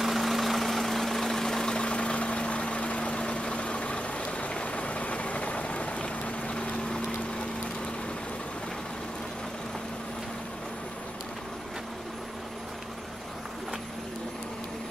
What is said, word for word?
(no speech)